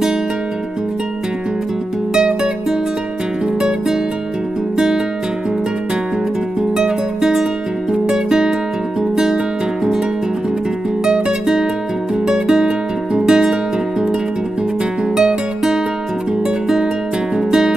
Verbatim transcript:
(no speech)